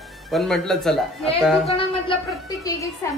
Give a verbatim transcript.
पण म्हटलं चला आता दुकानामधला प्रत्येक एक एक